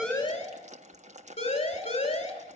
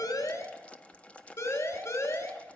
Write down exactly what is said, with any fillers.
(no speech)